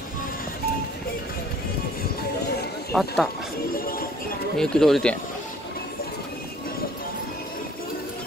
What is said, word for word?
あった。みゆき通り店。